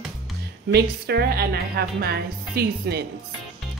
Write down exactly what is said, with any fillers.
mixture and I have my seasonings.